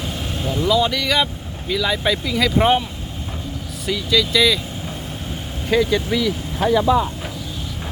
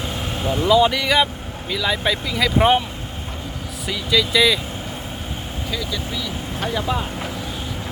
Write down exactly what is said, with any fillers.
รอดีครับมีลายไปปิ้งให้พร้อม ซี เจ เจ เค เจ็ด วี คายาบ้า